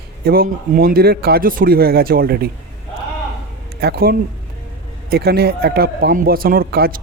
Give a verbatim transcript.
এবং মন্দিরের কাজও শুরু হয়ে গেছে অলরেডি। এখন এখানে একটা পাম্প বসানোর কাজ